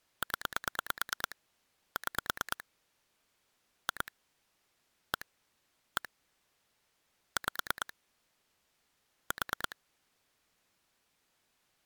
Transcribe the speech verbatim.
(no speech)